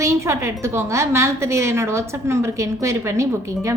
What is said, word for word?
Screenshot எடுத்துக்கோங்க. மேலே தெரியுற என்னோடய வாட்ஸ்அப் நம்பருக்கு என்கொயரி பண்ணி புக்கிங்க